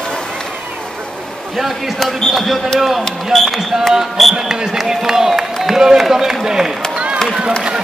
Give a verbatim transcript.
Y aquí está la Diputación de León, y aquí está, ofrente de este equipo, Roberto Méndez.